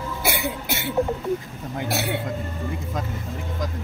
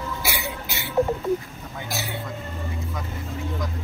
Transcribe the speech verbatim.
Também não, que fato, que fato, que fato.